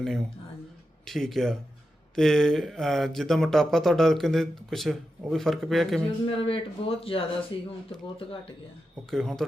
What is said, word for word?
ਨੇ ਹੋ ਠੀਕ ਆ। ਤੇ ਜਿੱਦਾਂ ਮੋਟਾਪਾ ਤੁਹਾਡਾ ਕਹਿੰਦੇ ਕੁਛ ਉਹ ਵੀ ਫਰਕ ਪਿਆ ਕਿਵੇਂ? ਮੇਰਾ weight ਬਹੁਤ ਜ਼ਿਆਦਾ ਸੀ, ਹੁਣ ਤੇ ਬਹੁਤ ਘਟ ਗਿਆ। ਓਕੇ ਹੁਣ